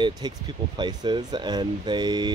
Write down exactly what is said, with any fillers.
It takes people places, and they